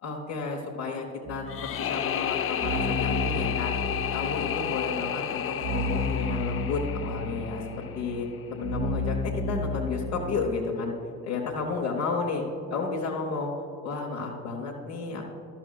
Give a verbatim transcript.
Oke, supaya kita tetap bisa menolak pemanasan yang memungkinkan, kamu itu boleh banget untuk ngomongin dengan lembut awalnya ya, seperti temen kamu ngajak, "Eh, kita nonton bioskop yuk," gitu kan. Ternyata kamu nggak mau nih, kamu bisa ngomong, "Wah, maaf banget nih,